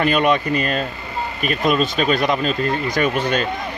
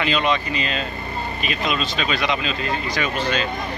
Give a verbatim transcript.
স্থানীয় ল'ৰাখিনিয়ে ক্ৰিকেট খেল অনুষ্ঠিত কৰিছে, আপুনি অতিথি হিচাপে উপস্থিত